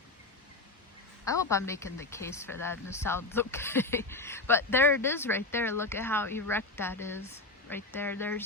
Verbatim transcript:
I hope I'm making the case for that and it sounds okay. But there it is right there. Look at how erect that is right there. There's